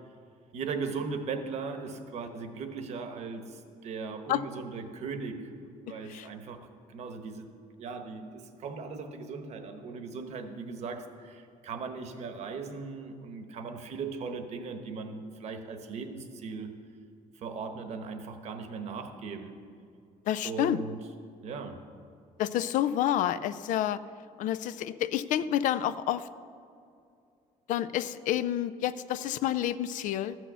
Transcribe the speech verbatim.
Jeder gesunde Bettler ist quasi glücklicher als der ungesunde König, weil's einfach genauso diese ja, die das kommt alles auf die Gesundheit an. Ohne Gesundheit, wie du sagst, kann man nicht mehr reisen und kann man viele tolle Dinge, die man vielleicht als Lebensziel verordnet, dann einfach gar nicht mehr nachgehen. Das stimmt. Und ja. Das ist so wahr. Es, äh und es ist i ich denke mir dann auch oft dann ist eben jetzt das ist mein Lebensziel.